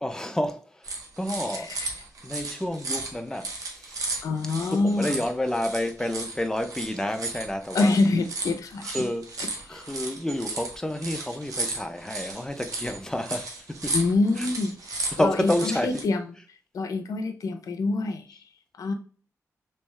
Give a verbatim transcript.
อ๋อก็ในช่วงยุคนั้นน่ะอ๋อคือผมไม่ได้ย้อนเวลาไปไปไปร้อยปีนะไม่ใช่นะแต่เอ้ว่ายคิดค่ะคืคิอดคืออยู่ๆเขาเจ้าหน้าที่เขาไม่มีไฟฉายให้เขาให้ตะเกียงมา อืม เราเราก็เองก็ไม่ต้องใช้ได้เตรียมเราเองก็ไม่ได้เตรียมไปด้วยอ่ะ